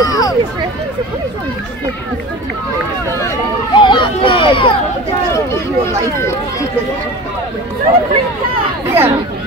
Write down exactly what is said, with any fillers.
Yeah.